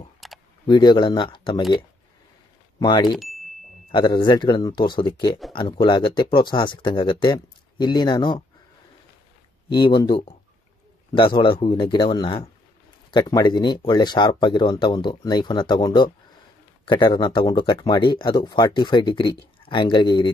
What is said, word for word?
ವಿಡಿಯೋಗಳನ್ನು ತಮಗೆ ಮಾಡಿ ಅದರ ರಿಸಲ್ಟ್ಗಳನ್ನು ತೋರಿಸೋದಕ್ಕೆ ಅನುಕೂಲ ಆಗುತ್ತೆ, ಪ್ರೋತ್ಸಾಹ ಸಿಕ್ತಂಗಾಗುತ್ತೆ. ಇಲ್ಲಿ ನಾನು ಈ ಒಂದು ದಾಸವಾಳ ಹೂವಿನ ಗಿಡವನ್ನು ಕಟ್ ಮಾಡಿದ್ದೀನಿ. ಒಳ್ಳೆ ಶಾರ್ಪ್ ಆಗಿರುವಂಥ ಒಂದು ನೈಫನ್ನು ತಗೊಂಡು ಕಟರನ್ನು ತಗೊಂಡು ಕಟ್ ಮಾಡಿ ಅದು ಫಾರ್ಟಿ ಫೈವ್ ಡಿಗ್ರಿ ಆ್ಯಂಗಲ್ಗೆ ಈ ರೀತಿ